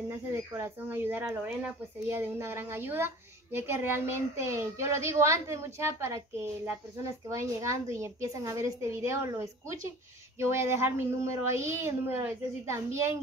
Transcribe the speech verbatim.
Nace de corazón ayudar a Lorena, pues sería de una gran ayuda, ya que realmente, yo lo digo antes mucha, para que las personas que vayan llegando y empiezan a ver este video lo escuchen. Yo voy a dejar mi número ahí, el número de Ceci también.